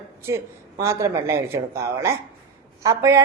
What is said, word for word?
കുറച്ച് മാത്രം വെള്ളം ഒഴിച്ചു കൊടുക്കാവളെ. അപ്പോഴാണ്